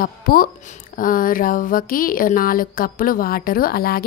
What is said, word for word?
cup రవ్వకి నాలుగు కప్పులు water, అలాగే